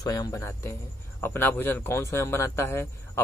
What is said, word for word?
स्वयं बनाते हैं। अपना भोजन कौन स्वयं बनाता है?